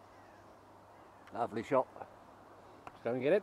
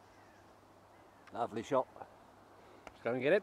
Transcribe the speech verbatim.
Lovely shot. Let's go and get it.